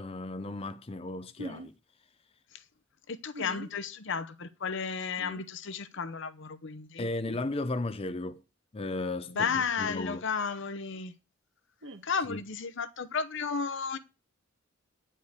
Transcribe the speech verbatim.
uh, non macchine o schiavi. Mm. E tu che ambito hai studiato? Per quale ambito stai cercando lavoro, quindi? E nell'ambito farmaceutico, eh, sto Bello, cercando... cavoli. Mm, Cavoli, Sì. ti sei fatto proprio